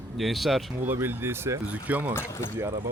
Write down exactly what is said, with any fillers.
Gençler, Muğla Belediyesi gözüküyor mu? Şurada bir araba